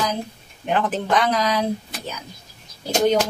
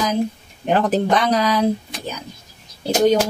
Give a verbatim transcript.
Meron akong timbangan. Ayan. Ito yung